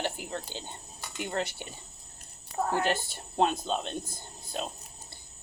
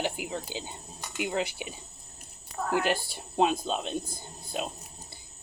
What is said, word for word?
a fever kid, feverish kid who just wants lovins. So